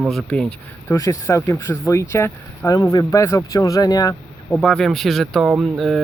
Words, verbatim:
może pięć. To już jest całkiem przyzwoicie, ale mówię, bez obciążenia. Obawiam się, że to